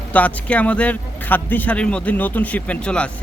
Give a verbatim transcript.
তো আজকে আমাদের খাদ্যি শাড়ির মধ্যে নতুন শিপমেন্ট চলে আসছে।